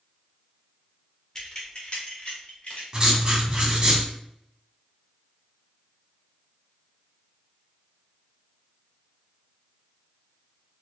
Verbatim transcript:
(no speech)